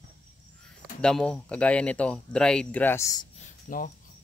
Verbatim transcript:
damo kagaya nito, dried grass, no?